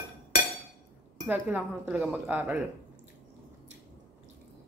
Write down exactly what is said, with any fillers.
Dahil kailangan ko talaga mag-aral.